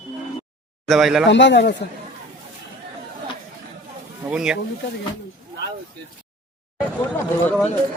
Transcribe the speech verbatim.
बैलाला बघून घ्या.